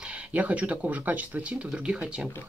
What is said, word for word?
Я хочу такого же качества тинта в других оттенках.